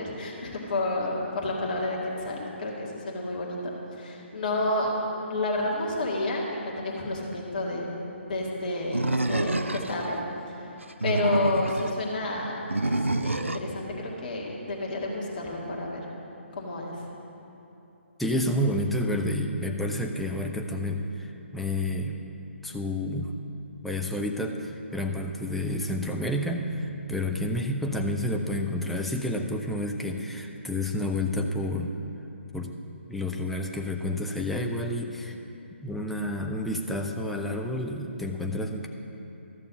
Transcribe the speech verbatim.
por, por la palabra de Quetzal. Creo que eso suena muy bonito. No, la verdad no sabía, no tenía conocimiento de, de este, de esta ave, pero sí suena interesante. Creo que debería de buscarlo para ver cómo es. Sí, está muy bonito, es verde y me parece que abarca también eh, su, vaya, su hábitat, gran parte de Centroamérica, pero aquí en México también se lo puede encontrar. Así que la próxima vez que te des una vuelta por, por los lugares que frecuentas allá, igual y una, un vistazo al árbol y te encuentras un